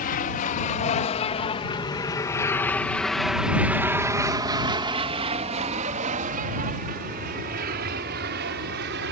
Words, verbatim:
(no speech)